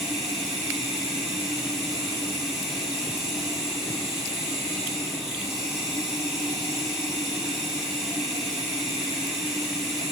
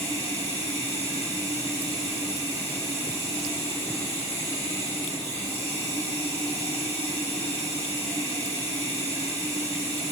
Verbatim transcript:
(no speech)